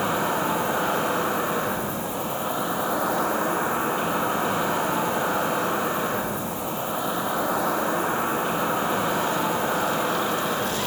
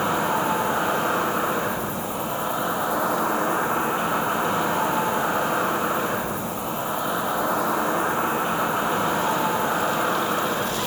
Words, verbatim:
(no speech)